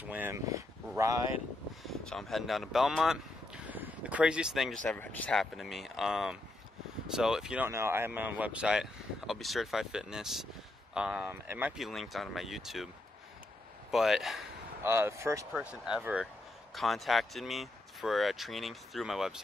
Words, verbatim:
swim, ride. So I'm heading down to Belmont. The craziest thing just ever just happened to me. Um, so if you don't know, I have my own website, I'll Be Certified Fitness. Um, it might be linked onto my YouTube. But uh, the first person ever contacted me for uh, training through my website.